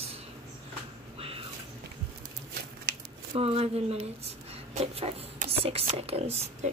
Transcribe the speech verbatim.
eleven minutes, thirty-five, six seconds, thirty